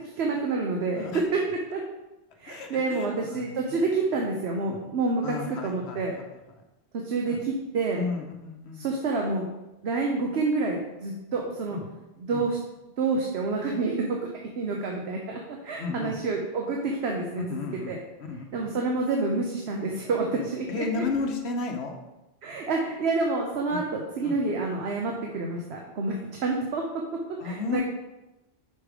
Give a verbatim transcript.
聞けなくなるのででもう私途中で切ったんですよ。もうもうムカつくと思って途中で切って、うん、そしたらもう ラインご 件ぐらいずっとそのどうしどうしてお腹にいるのかいいのかみたいな話を送ってきたんですね、続けて。でもそれも全部無視したんですよ、私。え、長乗りしてないの？いや、でもその後、次の日、あの謝ってくれました。ごめん、ちゃんと。